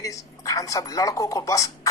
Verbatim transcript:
खान साहब लड़कों को बस